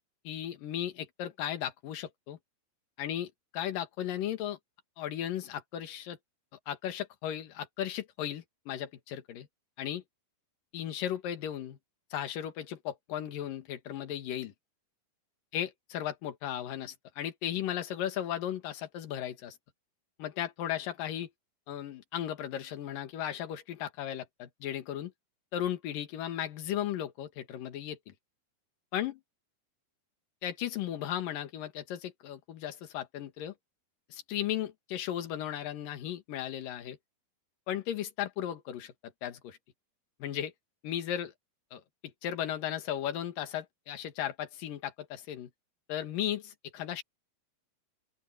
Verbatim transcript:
की मी एकतर काय दाखवू शकतो आणि काय दाखवल्याने तो ऑडियन्स आकर्षक आकर्षक होईल आकर्षित होईल माझ्या पिक्चरकडे आणि तीनशे रुपये देऊन सहाशे रुपये ची पॉपकॉर्न घेऊन थिएटरमध्ये येईल. हे सर्वात मोठं आव्हान असतं आणि तेही मला सगळं सव्वा दोन तासातच भरायचं असतं. मग त्यात थोड्याशा काही अ, अंगप्रदर्शन म्हणा किंवा अशा गोष्टी टाकाव्या लागतात, जेणेकरून तरुण पिढी किंवा मॅक्सिमम लोकं थिएटरमध्ये येतील. पण त्याचीच मुभा म्हणा किंवा त्याचंच एक अ, खूप जास्त स्वातंत्र्य स्ट्रीमिंगचे शोज बनवणाऱ्यांनाही मिळालेलं आहे. पण ते विस्तारपूर्वक करू शकतात त्याच गोष्टी. म्हणजे मी जर अ, पिक्चर बनवताना सव्वा दोन तासात असे चार पाच सीन टाकत असेन, तर मीच एखादा